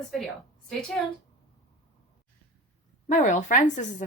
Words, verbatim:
this video. Stay tuned. My royal friends, this is a